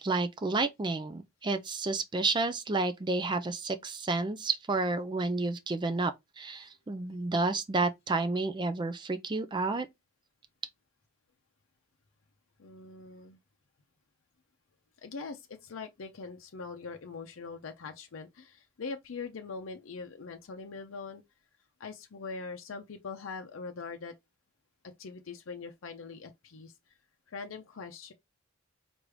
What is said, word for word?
Like lightning. It's suspicious, like they have a sixth sense for when you've given up. Does that timing ever freak you out? Mm, I guess it's like they can smell your emotional detachment. They appear the moment you mentally move on. I swear, some people have a radar that activities when you're finally at peace. Random question.